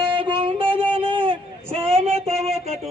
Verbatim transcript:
గుండెలని సామెత ఒకటి